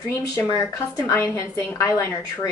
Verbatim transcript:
Dream Shimmer Custom Eye Enhancing Eyeliner Trio.